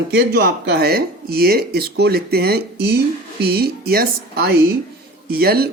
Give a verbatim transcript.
संकेत जो आपका है ये इसको लिखते हैं E P S I L